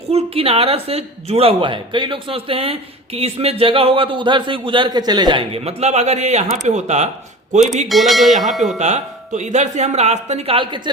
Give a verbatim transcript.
बिल्कुल किनारा से जुड़ा हुआ है। कई लोग सोचते हैं कि इसमें जगह होगा तो उधर से ही गुजर के चले जाएंगे। मतलब अगर ये यहाँ पे होता, कोई भी गोला जो है यहाँ पे होता, तो इधर से हम रास्ता निकाल के चले